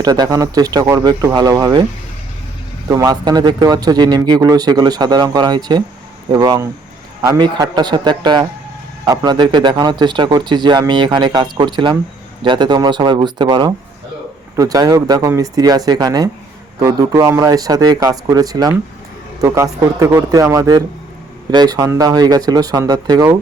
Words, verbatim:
এটা দেখানোর চেষ্টা করব একটু ভালোভাবে। তো মাঝখানে দেখতে পাচ্ছ যে নিমকিগুলো সেগুলো সাদা রং করা হয়েছে এবং আমি খাটটার সাথে একটা আপনাদেরকে দেখানোর চেষ্টা করছি যে আমি এখানে কাজ করছিলাম, যাতে তোমরা সবাই বুঝতে পারো। তো যাই হোক, দেখো মিস্ত্রি আছে এখানে, তো দুটো আমরা এর সাথে কাজ করেছিলাম। তো কাজ করতে করতে আমাদের প্রায় সন্ধ্যা হয়ে গেছিলো, সন্ধ্যার থেকেও